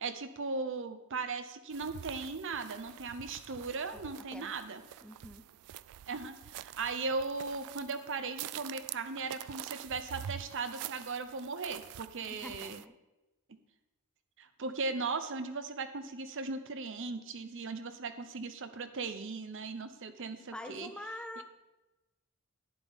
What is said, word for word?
É tipo, parece que não tem nada, não tem a mistura, não tem é. nada. Uhum. Uhum. Aí eu, quando eu parei de comer carne, era como se eu tivesse atestado que agora eu vou morrer, porque... Porque, nossa, onde você vai conseguir seus nutrientes e onde você vai conseguir sua proteína e não sei o que, não sei Mais o que. Uma...